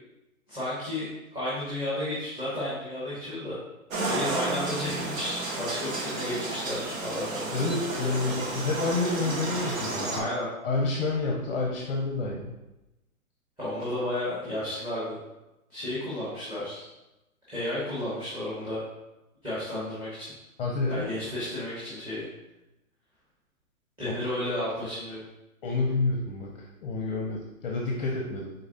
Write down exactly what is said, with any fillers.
Sanki aynı dünyada geçiyor. Zaten aynı dünyada geçiyor da. Benim aynı anda çekilmiş. Başka bir filme geçmişler falan. Evet. Hep aynı dünyada geçmiş. Aynen. Irishman yaptı. Irishman'da da aynı. Ya onda da bayağı yaşlılardı. Şeyi kullanmışlar. A I kullanmışlar onda yaşlandırmak için. Hadi. Yani gençleştirmek için şey. Denir öyle Al Pacino. Onu bilmiyordum bak. Onu görmedim. Ya da dikkat etmedim.